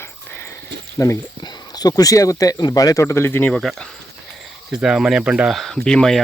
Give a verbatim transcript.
ನಮಗೆ. ಸೊ ಖುಷಿಯಾಗುತ್ತೆ, ಒಂದು ಬಾಳೆ ತೋಟದಲ್ಲಿದ್ದೀನಿ ಇವಾಗ. ಇಸ್ ದ ಮನೆ ಬಂಡ ಭೀಮಯ್ಯ